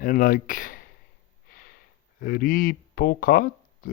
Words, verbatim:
En like Repocat,